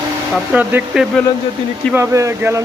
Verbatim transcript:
আপনারা দেখতে পেলেন যে তিনি কিভাবে গেলেন।